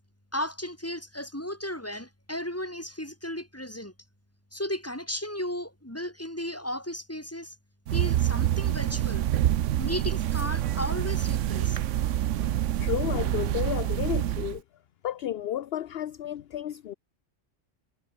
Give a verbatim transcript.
often feels a smoother when everyone is physically present. So the connection you build in the office spaces is something virtual. Meetings can't always replace. True, I totally agree with you. But remote work has made things